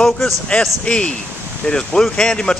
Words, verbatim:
Focus S E. It is Blue Candy Metallic.